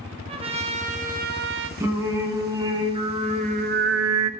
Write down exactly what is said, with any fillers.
Thank you.